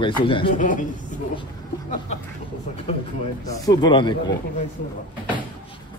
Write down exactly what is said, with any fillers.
がいそうじゃないですか。そう、ドラ猫。